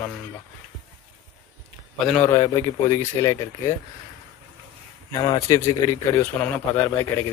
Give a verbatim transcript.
பதினோரு ரூபாய்க்கு இப்போதைக்கு சேல் ஆகிட்டு இருக்குது. நம்ம ஹெச்டிஎஃப்சி கிரெடிட் கார்டு யூஸ் பண்ணோம்னா பத்தாயிரம் ரூபாய்க்கு கிடைக்குது.